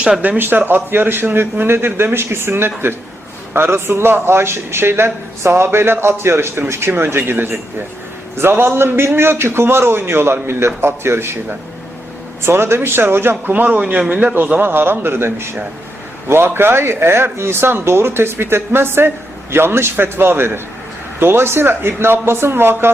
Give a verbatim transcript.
Demişler at yarışının hükmü nedir? Demiş ki sünnettir. Yani Resulullah Ayşe, şeyle, sahabeyle at yarıştırmış kim önce gidecek diye. Zavallım bilmiyor ki kumar oynuyorlar millet at yarışıyla. Sonra demişler hocam kumar oynuyor millet, o zaman haramdır demiş yani. Vakayı eğer insan doğru tespit etmezse yanlış fetva verir. Dolayısıyla İbn Abbas'ın vakası